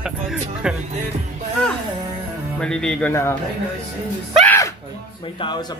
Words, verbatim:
Maliligo na ako. Ah! May tao sa